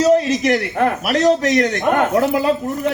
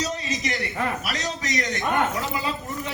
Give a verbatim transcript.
இருக்கிறது, மழையோ பெய்கிறது, உடம்பெல்லாம் குளிர்